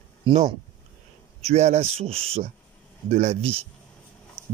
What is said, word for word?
Non, tu es à la source de la vie.